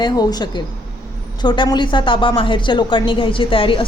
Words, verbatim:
होऊ शकेल. छोट्या मुलीचा ताबा माहेरच्या लोकांनी घ्यायची तयारी